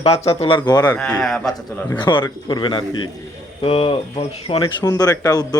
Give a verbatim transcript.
বাচ্চা তোলার ঘর আর কি, হ্যাঁ বাচ্চা তোলার ঘর করবেন আর কি। তো অনেক সুন্দর একটা উদ্যোগ